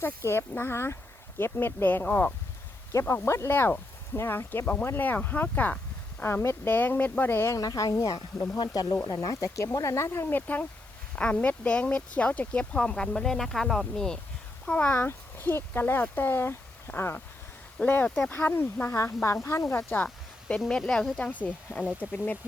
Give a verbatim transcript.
จะเก็บนะคะเก็บเม็ดแดงออกเก็บออกเบิดแล้วนะคะเก็บออกเบิดแล้วเท่ากับเม็ดแดงเม็ดบ่แดงนะคะเนี่ยลมพรจะโละแล้วนะจะเก็บหมดแล้วนะทั้งเม็ดทั้งเม็ดแดงเม็ดเขียวจะเก็บพร้อมกันหมดเลยนะคะรอบนี้เพราะว่าพริกก็แล้วแต่แล้วแต่พันธุ์นะคะบางพันธุ์ก็จะเป็นเม็ดแล้วคือจังสิอันนี้จะเป็นเม็ด